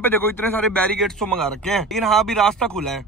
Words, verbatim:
पे देखो इतने सारे बैरिकेड्स तो मंगा रखे हैं, लेकिन हाँ अभी रास्ता खुला है।